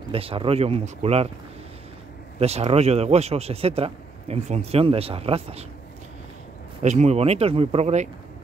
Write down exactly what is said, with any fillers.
desarrollo muscular, desarrollo de huesos, etcétera, en función de esas razas. Es muy bonito, es muy progre